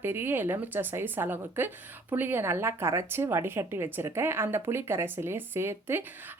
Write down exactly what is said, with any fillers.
பெரிய எலுமிச்சை சைஸ் அளவுக்கு புளியை நல்லா கரைச்சி வடிகட்டி வச்சுருக்கேன். அந்த புளி கரைசலையும் சேர்த்து